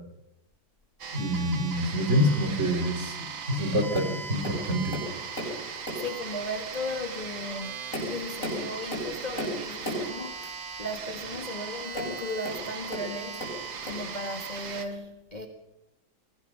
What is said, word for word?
Y si entiendes, como que es, impacta importante igual. Sí, como ver todo lo que justo las personas se vuelven tan crudas, tan crueles, como para hacer